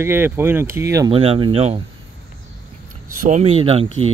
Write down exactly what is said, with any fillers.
여기 보이는 기기가 뭐냐면요, 소밀이라는 기기.